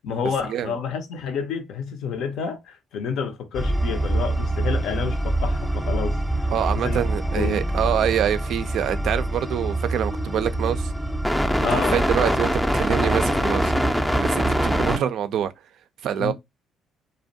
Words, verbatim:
ما بس هو ما هو جامد. بحس الحاجات دي، بحس سهولتها في ان انت ما بتفكرش فيها، فاللي هو مستحيل يعني، انا مش بفتحها فخلاص. اه عامة. بس اه ال... اه ايوه ايوه في في- انت عارف برضو، فاكر لما كنت بقول لك ماوس؟ حرفيا اه. دلوقتي وانت بتكلمني ماسك الماوس، بس انت بتبقى بره الموضوع. فاللي هو